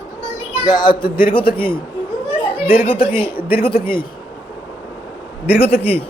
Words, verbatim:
দীর্ঘ তো কি দীর্ঘ তো কি দীর্ঘ তো কি দীর্ঘ তো কি